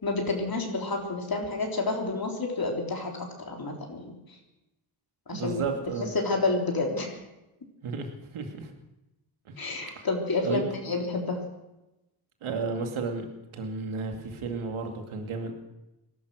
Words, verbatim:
ما بترجمهاش بالحرف، بس تعمل حاجات شبهه بالمصري بتبقى بتضحك اكتر عامة يعني، عشان بالظبط تحس اه الهبل بجد. طب في طب افلام انت تانية بتحبها؟ آه مثلا كان في فيلم برضه كان جامد،